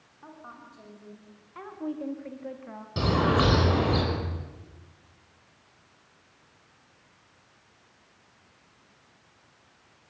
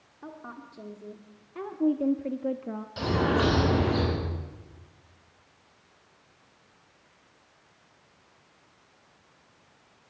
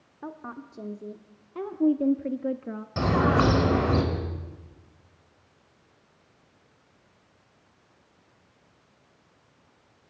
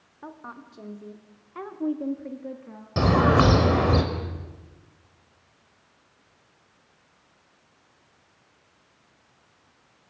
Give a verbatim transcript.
Oh, Aunt Jimsy, haven't we been pretty good, girl?